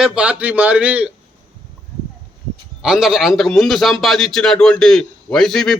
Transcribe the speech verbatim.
party మారి అంత అంతకు ముందు సంపాదించినటువంటి వైసీపీ